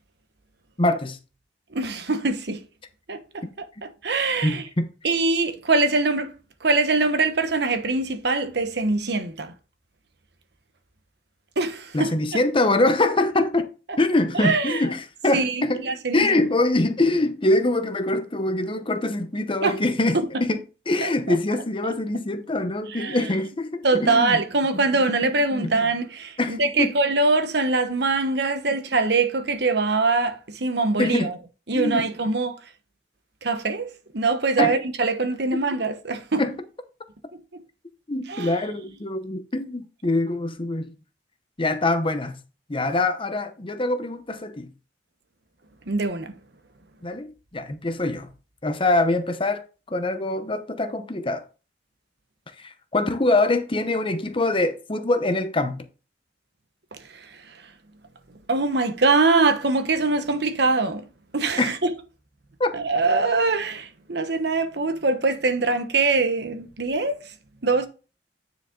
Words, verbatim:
Martes. Sí. ¿Y cuál es el nombre, cuál es el nombre del personaje principal de Cenicienta? La Cenicienta, bueno. Sí, la Cenicienta. Oye, quedé como que me corto, como que tuve un cortocircuito porque decía se llama Cenicienta o no. ¿Qué? Total, como cuando a uno le preguntan de qué color son las mangas del chaleco que llevaba Simón Bolívar. Y uno ahí como, ¿cafés? No, pues a ver, un chaleco no tiene mangas. Claro, yo quedé como súper. Ya estaban buenas. Y ahora, ahora yo te hago preguntas a ti. De una. ¿Dale? Ya, empiezo yo. O sea, voy a empezar con algo no, no tan complicado. ¿Cuántos jugadores tiene un equipo de fútbol en el campo? Oh my God, ¿cómo que eso no es complicado? Ah, no sé nada de fútbol, pues tendrán que diez, dos.